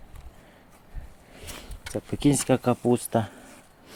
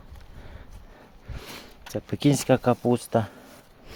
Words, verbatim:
Це пекінська капуста.